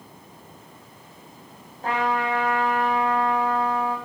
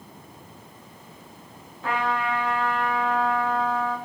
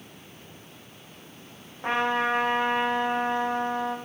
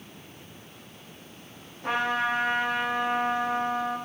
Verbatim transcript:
(no speech)